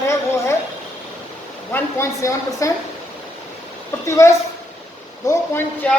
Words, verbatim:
है वो है वन पॉइंट सेवन परसेंट, प्रतिवर्ष दो पॉइंट चार